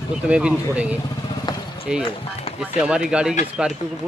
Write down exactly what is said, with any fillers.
तो तुम्हें भी नहीं छोड़ेंगे। यही है, जिससे हमारी गाड़ी की स्कॉर्पियो को